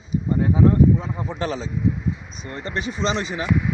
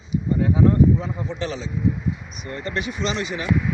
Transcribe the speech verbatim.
মানে এখানেও পুরান কাপড় ডালা লাগে। সো এটা বেশি পুরান হয়েছে না,